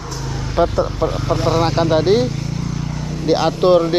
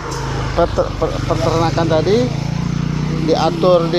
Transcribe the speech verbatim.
peternakan tadi diatur di